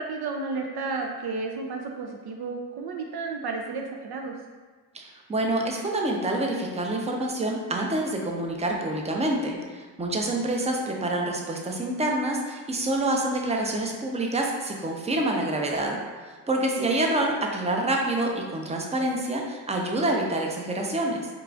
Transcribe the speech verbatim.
Rápido una alerta que es un falso positivo, ¿cómo evitan parecer exagerados? Bueno, es fundamental verificar la información antes de comunicar públicamente. Muchas empresas preparan respuestas internas y solo hacen declaraciones públicas si confirman la gravedad. Porque si hay error, aclarar rápido y con transparencia ayuda a evitar exageraciones.